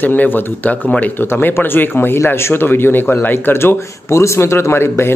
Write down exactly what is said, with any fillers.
તેમને વધુ તક મળે. તો તમે પણ જો એક મહિલા છો તો વિડીયોને એકવાર લાઇક કરજો. પુરુષ મિત્રો તમારી બહેન